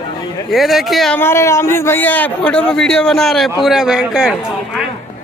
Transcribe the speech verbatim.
ये देखिए हमारे रामजीत भैया फोटो में वीडियो बना रहे हैं पूरा भयंकर।